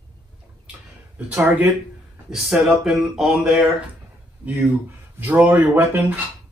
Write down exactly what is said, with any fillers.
The target is set up in on there. You draw your weapon